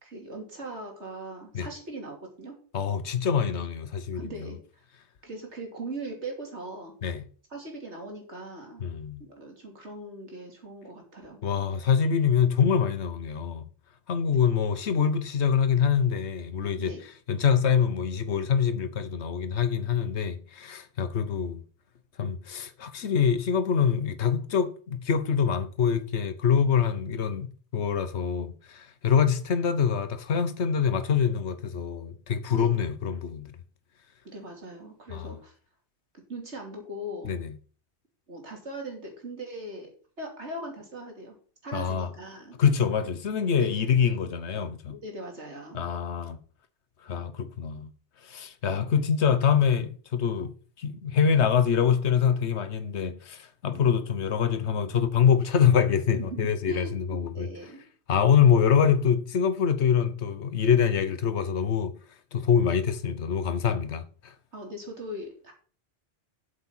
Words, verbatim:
그 연차가 네. 사십 일이 나오거든요. 아, 진짜 많이 나오네요. 사십 일이면. 네. 그래서 그 공휴일 빼고서 네. 사십 일이 나오니까 음. 어, 좀 그런 게 좋은 것 같아요. 와, 사십 일이면 정말 많이 나오네요. 한국은 뭐 십오 일부터 시작을 하긴 하는데, 물론 이제 네. 연차가 쌓이면 뭐 이십오 일, 삼십 일까지도 나오긴 하긴 하는데, 야, 그래도 참, 확실히 싱가포르는 이 다국적 기업들도 많고, 이렇게 글로벌한 이런 거라서, 여러 가지 스탠다드가 딱 서양 스탠다드에 맞춰져 있는 것 같아서 되게 네. 부럽네요, 그런 부분들은. 네, 맞아요. 그래서 아, 그 눈치 안 보고 네네. 뭐 다 써야 되는데 근데 하여, 하여간 다 써야 돼요. 아, 사라지니까. 그렇죠. 맞아요. 쓰는 게 네. 이득인 거잖아요. 그죠? 네네, 맞아요. 아, 아, 그렇구나. 야, 그 진짜 다음에 저도 기- 해외에 나가서 일하고 싶다는 생각 되게 많이 했는데, 앞으로도 좀 여러 가지로 한번 저도 방법을 찾아봐야겠네요. 해외에서 일할 수 있는 방법을. 네. 아, 오늘 뭐 여러 가지 또 싱가포르의 또 이런 또 일에 대한 이야기를 들어봐서 너무 또 도움이 많이 됐습니다. 너무 감사합니다. 아, 네, 저도